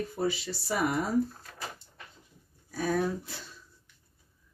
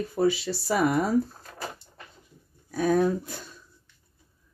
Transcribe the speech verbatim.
for Shazan, and